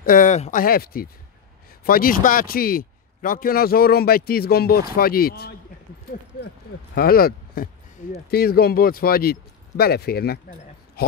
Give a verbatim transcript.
Ö, a heftit. Fagyis bácsi, rakjon az orromba egy tíz gombóc fagyit. Hallod? Tíz gombóc fagyit. Beleférne. Bele.